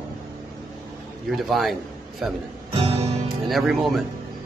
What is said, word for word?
your divine feminine. In every moment,